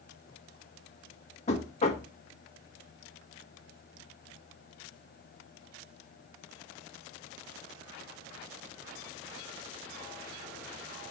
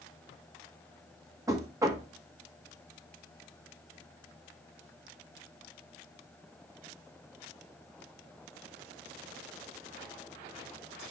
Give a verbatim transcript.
(no speech)